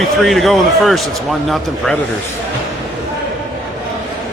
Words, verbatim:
Three to go in the first. It's one nothing Predators.